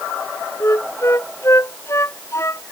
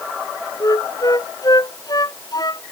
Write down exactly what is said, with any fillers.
(no speech)